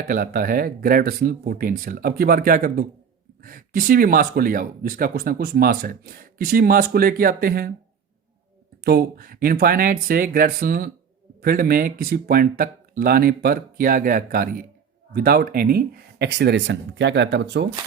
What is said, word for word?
कहलाता है gravitational potential. अब की बार क्या कर दो, किसी भी मास को ले आओ जिसका कुछ ना कुछ मास है, किसी मास को लेके आते हैं तो इनफाइनाइट से ग्रेविटेशनल फील्ड में किसी पॉइंट तक लाने पर किया गया कार्य विदाउट एनी एक्सीलरेशन क्या कहलाता है बच्चों,